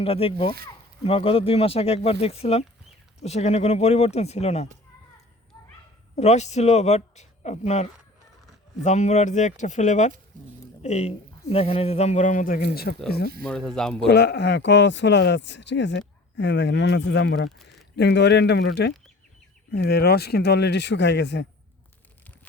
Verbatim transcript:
আমরা দেখব আমরা গত দুই মাস আগে একবার দেখছিলাম, তো সেখানে কোনো পরিবর্তন ছিল না, রস ছিল, বাট আপনার জাম্বুরার যে একটা ফ্লেভার, এই দেখেন এই যে জাম্বুরার মতো কিন্তু সব কিছু হ্যাঁ ক ছোলা যাচ্ছে, ঠিক আছে। হ্যাঁ দেখেন মনে হচ্ছে জাম্বুরা, এটা কিন্তু ওরিয়েন্টাম রুটে এই যে রস কিন্তু অলরেডি শুকাই গেছে।